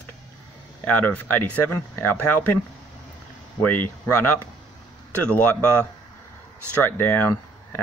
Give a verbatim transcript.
out of eighty-seven, our power pin. We run up to the light bar, straight down,